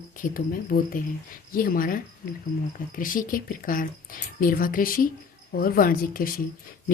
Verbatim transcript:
खेतों में बोते हैं। ये हमारा नीलकमल का कृषि के प्रकार, निर्वाह कृषि और वाणिज्यिक कृषि।